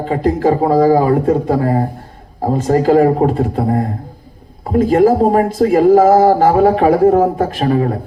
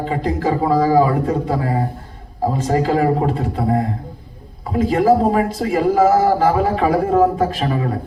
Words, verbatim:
Cutting ಕರ್ಕೊಂಡೋದಾಗ ಅಳ್ತಿರ್ತಾನೆ, ಆಮೇಲೆ cycle ಹೇಳ್ಕೊಡ್ತಿರ್ತಾನೆ. ಆಮೇಲೆ ಎಲ್ಲ ಮೂಮೆಂಟ್ಸು ಎಲ್ಲ ನಾವೆಲ್ಲ ಕಳೆದಿರುವಂಥ ಕ್ಷಣಗಳೇ.